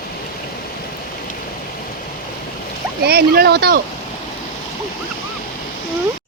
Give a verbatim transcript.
Eh, niloloko tao. Hmm?